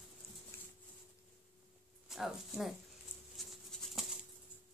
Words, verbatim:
Oh, no.